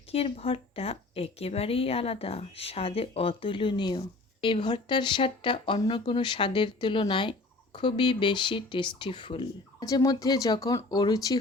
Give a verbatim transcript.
শুটকির ভর্তা একেবারেই আলাদা, স্বাদে অতুলনীয়। এই ভর্তার স্বাদটা অন্য কোনো স্বাদের তুলনায় খুবই বেশি টেস্টিফুল। মাঝে মধ্যে যখন অরুচি